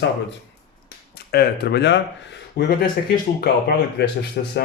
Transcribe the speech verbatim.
sábado a trabalhar. O que acontece é que este local, para além desta estação,